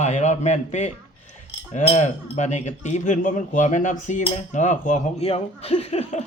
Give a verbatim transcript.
ให้เราแม่นเป๊ะเออบัดนี้ก็ตีพื้นบ่มันขวาแม่นนับซี่ไหมเนาะขวาหกเอี้ยว